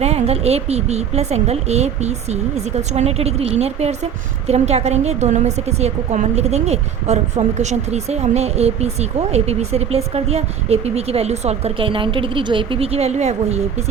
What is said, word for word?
Angle A P B plus angle A P C is equals to one eighty degree linear pair से। फिर हम क्या करेंगे, दोनों में से किसी एक को कॉमन लिख देंगे और फ्रॉम इक्वेशन थ्री से हमने ए पी सी को ए पी बी से रिप्लेस कर दिया। ए पी बी की वैल्यू सॉल्व करके आई नाइन्टी डिग्री, जो ए पी बी की वैल्यू है वही ए पी सी